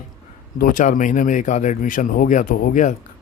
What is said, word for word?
दो चार महीने में एक आध एडमिशन हो गया तो हो गया,